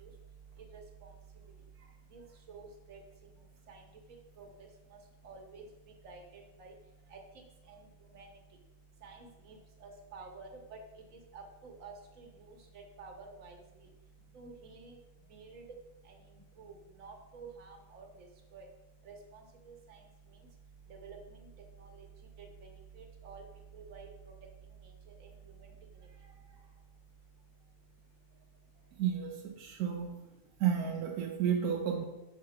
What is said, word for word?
used irresponsibly. This shows that sci- scientific progress must always be guided by ethics and humanity. Science gives us power, but it is up to us to use that power wisely to heal, build, and improve, not to harm or destroy. Responsible science means developing technology that benefits all people while protecting nature and human dignity. Yes, sure. And if we talk about